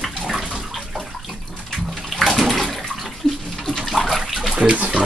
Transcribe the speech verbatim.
It's fine.